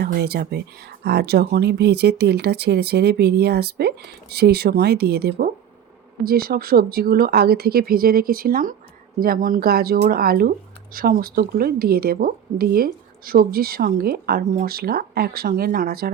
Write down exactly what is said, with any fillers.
হয়ে যাবে। আর যখনই ভেজে তেলটা ছেড়ে ছেড়ে বেরিয়ে আসবে সেই সময় দিয়ে দেব যেসব সবজিগুলো আগে থেকে ভেজে রেখেছিলাম, যেমন গাজর, আলু, সমস্তগুলোই দিয়ে দেব। দিয়ে সবজির সঙ্গে আর মশলা একসঙ্গে নাড়াচাড়া